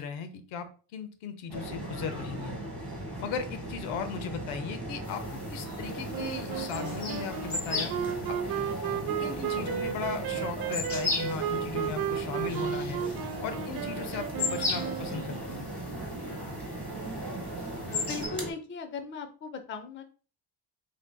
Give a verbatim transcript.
रहे हैं कि क्या आप किन-किन चीज़ों से गुज़र रही हैं। मगर एक चीज़ और मुझे बताइए कि आप किस तरीके की शादियों में आपने बताया, आपको किन-किन चीज़ों में बड़ा शौक रहता है कि हाँ, इन चीज़ों में आपको शामिल होना है और इन चीज़ों से आपको बचना आपको पसंद करते हैं? बिल्कुल देखिए, अगर मैं आपको बताऊँ ना